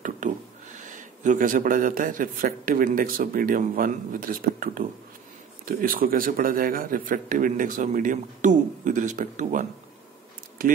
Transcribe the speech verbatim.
To to. इसको कैसे पढ़ा जाता है? Refractive index of medium one with respect to to. तो इसको कैसे पढ़ा जाएगा? Refractive index of medium to with respect to one.